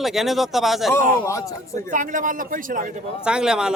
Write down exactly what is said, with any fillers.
घेण्याजोगता बाजार चांगल्या मालला पैसे लागते चांगल्या माल